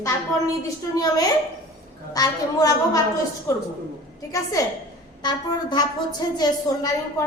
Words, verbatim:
তারপর নির্দিষ্ট নিয়মে তারকে মোড়াবো বা টুইস্ট করব, ঠিক আছে। তারপর ধাপ হচ্ছে যে সোল্ডারিং